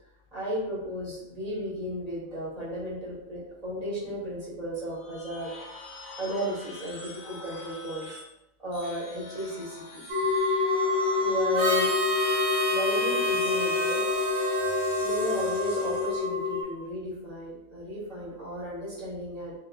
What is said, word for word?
I propose we begin with the fundamental prin- foundational principles of hazard analysis and critical control points, or H A C C P. While widely implemented, they are always opportunity to redefine, uh, refine our understanding and